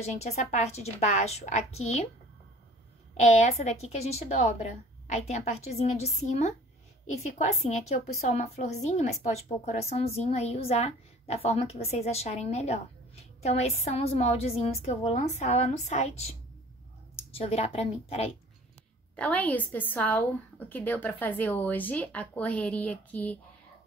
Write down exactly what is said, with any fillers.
Gente, essa parte de baixo aqui é essa daqui que a gente dobra. Aí tem a partezinha de cima e ficou assim. Aqui eu pus só uma florzinha, mas pode pôr o coraçãozinho aí e usar da forma que vocês acharem melhor. Então, esses são os moldezinhos que eu vou lançar lá no site. Deixa eu virar pra mim, peraí. Então, é isso, pessoal. O que deu pra fazer hoje. A correria aqui